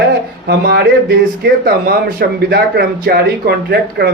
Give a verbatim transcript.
हमारे देश के तमाम संविदा कर्मचारी, कॉन्ट्रैक्ट कर्मचारी